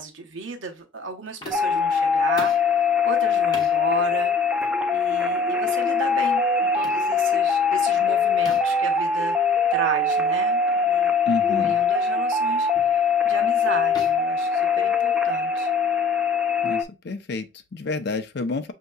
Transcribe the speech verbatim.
de vida, algumas pessoas vão chegar, outras vão embora, e, e você lidar bem com todos esses, esses movimentos que a vida traz, né? E, incluindo as relações de amizade, eu acho super importante. Nossa, perfeito. De verdade, foi bom